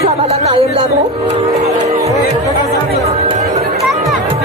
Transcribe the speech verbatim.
आम्हाला कायम लाभो.